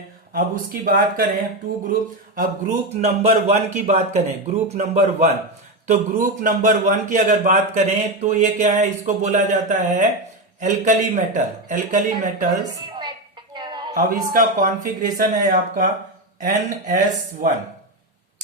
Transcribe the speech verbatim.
अब उसकी बात करें टू ग्रुप। अब ग्रुप नंबर वन की बात करें, ग्रुप नंबर वन, तो ग्रुप नंबर वन की अगर बात करें तो ये क्या है, इसको बोला जाता है एल्कली मेटल, एल्कली मेटल्स। अब इसका कॉन्फ़िगरेशन है आपका एन एस वन,